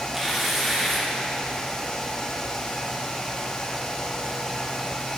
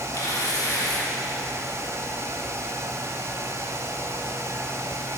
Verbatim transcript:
(no speech)